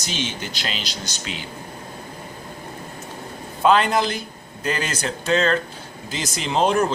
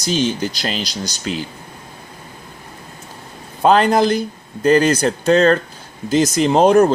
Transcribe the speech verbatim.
see the change in speed. Finally, there is a third D C motor